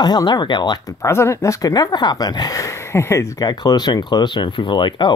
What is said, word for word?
oh, he'll never get elected president. This could never happen. It's got closer and closer, and people are like, oh,